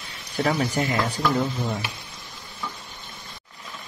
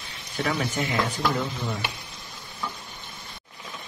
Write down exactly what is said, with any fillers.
Sau đó mình sẽ hạ xuống lửa vừa.